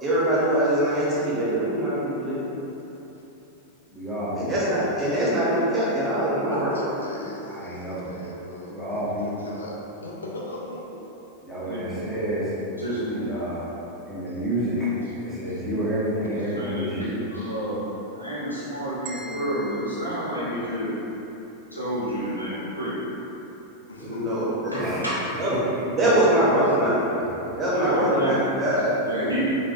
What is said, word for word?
Everybody watches on A T V. They really want to do that. We all. And that's not. And that's not no cap at all. In my work. I know. We all be. Yo, it says just uh, in the music, it says you are everything. Everything. So I ain't the smartest in the world, but it sounds like he just told you that ain't pretty. No. That was my brother. That was my brother.